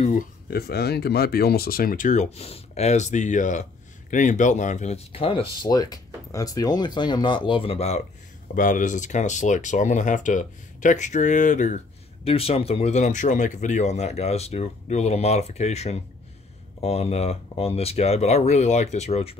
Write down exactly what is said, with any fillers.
if I think it might be almost the same material as the uh, Canadian belt knife, and it's kind of slick. That's the only thing I'm not loving about about it, is it's kind of slick. So I'm gonna have to texture it or do something with it. I'm sure I'll make a video on that, guys. Do do a little modification on uh, on this guy, but I really like this roach bit.